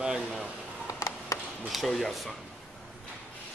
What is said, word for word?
Bag now. I'm gonna show y'all something.